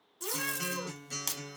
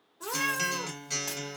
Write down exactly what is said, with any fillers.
(no speech)